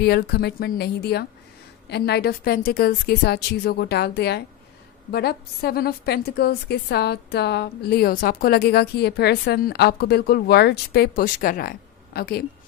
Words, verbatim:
Real commitment नहीं दिया and night of pentacles के साथ चीज़ों को टालते आए। बट अब सेवन ऑफ पेंटिकल्स के साथ लियोस, आपको लगेगा कि ये पर्सन आपको बिल्कुल वर्ड्स पे पुश कर रहा है। Okay okay?